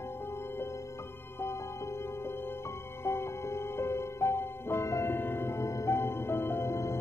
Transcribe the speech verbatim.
(no speech)